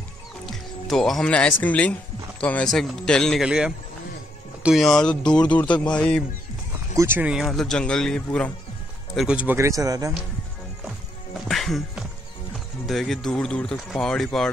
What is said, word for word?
तो हमने आइसक्रीम ली तो हम ऐसे टेल निकल गए। तो यहाँ तो दूर दूर तक भाई कुछ नहीं है, मतलब जंगल ही है पूरा। फिर कुछ बकरे चरा रहे हैं। देखिए दूर दूर तक पहाड़ ही पहाड़।